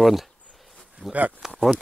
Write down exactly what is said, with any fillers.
Вот, вот